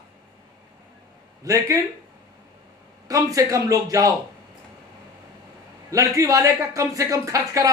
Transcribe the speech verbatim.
लेकिन कम से कम लोग जाओ, लड़की वाले का कम से कम खर्च करा